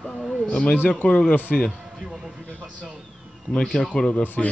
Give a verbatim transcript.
Ah, mas e a coreografia? Como é que é a coreografia?